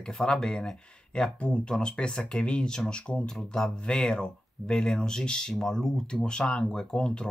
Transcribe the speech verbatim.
che farà bene, è appunto uno Spezia che vince uno scontro davvero velenosissimo all'ultimo sangue contro